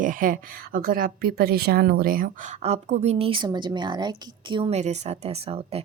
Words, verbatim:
है। अगर आप भी परेशान हो रहे हो, आपको भी नहीं समझ में आ रहा है कि क्यों मेरे साथ ऐसा होता है,